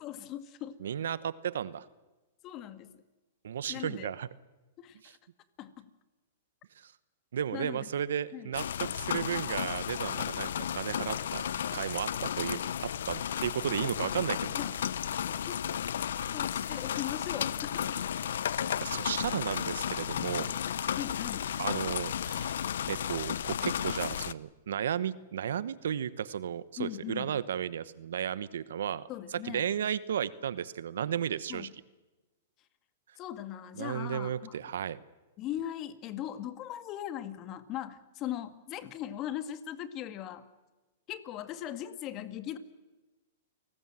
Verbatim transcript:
そうそうそう。みんな当たってたんだ。そうなんです。面白いな。でもね、まあそれで納得する分が出たんなら、なんか金払った場合もあったという、あったっていうことでいいのかわかんないけど。しておきましょう。そしたらなんですけれども、あの、えっと、こう結構じゃあ、その、悩み、悩みというか、その、そうですね、うんうん、占うためにはその悩みというか、まあ、ね、さっき恋愛とは言ったんですけど、何でもいいです、正直。はい、そうだな、じゃあ。何でもよくて、はい。恋愛、え、ど、どこまで言えばいいかな。まあ、その、前回お話しした時よりは、結構私は人生が激動